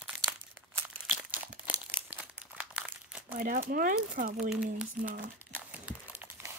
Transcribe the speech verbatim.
Whiteout line probably means no.